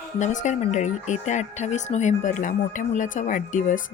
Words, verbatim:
नमस्कार मंडळी, येत्या अठ्ठावीस नोव्हेंबरला मोठ्या मुलाचा वाढदिवस